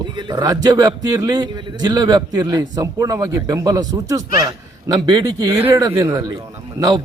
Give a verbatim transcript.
ರಾಜ್ಯ ವ್ಯಾಪ್ತಿ ಇರಲಿ ಜಿಲ್ಲಾ ವ್ಯಾಪ್ತಿ ಇರಲಿ ಸಂಪೂರ್ಣವಾಗಿ ಬೆಂಬಲ ಸೂಚಿಸ್ತಾ ನಮ್ಮ ಬೇಡಿಕೆ ಈಡೇರದಿನಲ್ಲಿ ನಾವು